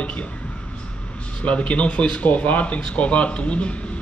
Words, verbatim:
Aqui, ó. Esse lado aqui não foi escovado, tem que escovar tudo.